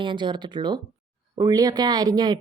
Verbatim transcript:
ഞാൻ ചേർത്തിട്ടുള്ളൂ. ഉള്ളിയൊക്കെ അരിഞ്ഞായിട്ട്